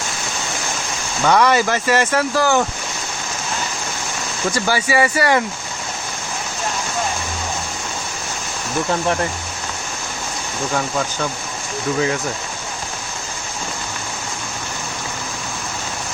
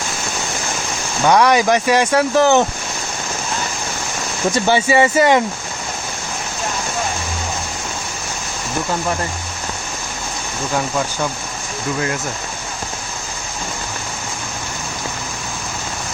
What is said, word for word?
ভাই বাইসে আছেন তো? বলছি বাইসে আছেন? দোকানপাটে দোকানপাট সব ডুবে গেছে।